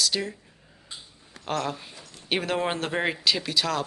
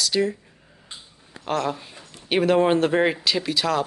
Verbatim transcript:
Uh, even though we're on the very tippy top.